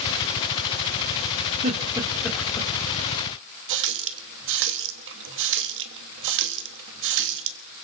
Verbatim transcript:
(no speech)